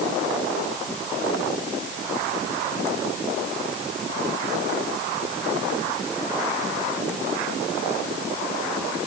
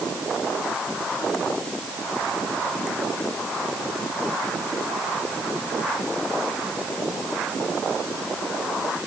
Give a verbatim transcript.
(no speech)